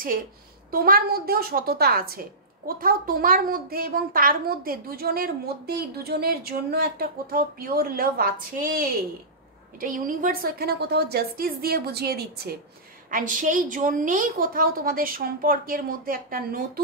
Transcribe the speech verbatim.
তোমার মধ্যেও সততা আছে, কোথাও তোমার মধ্যে এবং তার মধ্যে দুজনের মধ্যেই দুজনের জন্য একটা কোথাও পিওর লাভ আছে। এটা ইউনিভার্স এখানে কোথাও জাস্টিস দিয়ে বুঝিয়ে দিচ্ছে। অ্যান্ড সেই জন্যেই কোথাও তোমাদের সম্পর্কের মধ্যে একটা নতুন